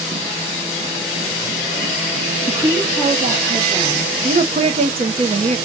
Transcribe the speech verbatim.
Please hold that clip on. You have clear taste in souvenirs.